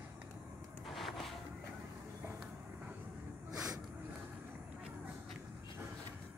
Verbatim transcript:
(no speech)